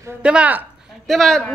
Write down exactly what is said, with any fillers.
对吧？对吧？